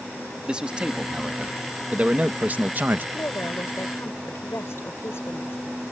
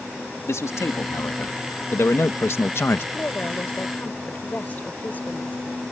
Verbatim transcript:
This was tabled, however, but there were no personal charges. Nowhere was there comfort, rest, or peacefulness.